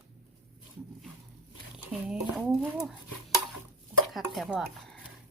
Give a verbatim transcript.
โอเคโอ้คักแถวพ่อ